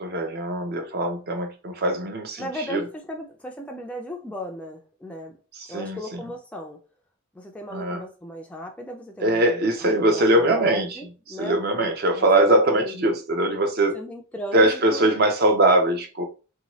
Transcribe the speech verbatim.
Tô viajando, ia falar um tema aqui que não faz o mínimo Na verdade, sentido. sustenta sustentabilidade urbana, né. Eu acho Sim, que sim. locomoção. Você tem uma É. locomoção mais rápida, você tem uma É, isso aí, você leu locomoção minha leve, mente, você leu né, minha mente. Eu ia e falar você não exatamente tem disso, entendeu? De você você não tem ter as pessoas trânsito mais saudáveis, tipo